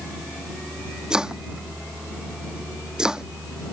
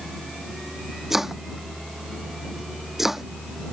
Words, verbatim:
(no speech)